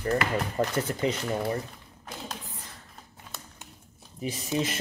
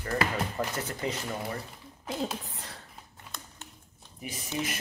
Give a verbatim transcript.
Her participation award. Thanks. Do you see